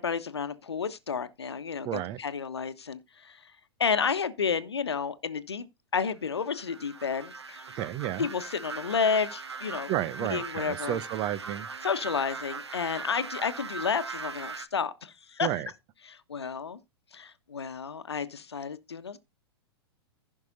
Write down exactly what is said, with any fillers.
everybody's around the pool. It's dark now, you know, got the Right. patio lights and and I had been, you know, in the deep I had been over to the deep end, Okay, yeah. people sitting on the ledge, you know, Right, right, eating kinda whatever, socializing. socializing, and I d I could do laps as long as I stop. Right. Well well, I decided to do another